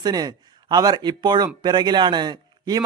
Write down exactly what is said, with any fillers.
ന് അവർ ഇപ്പോഴും പിറകിലാണ്.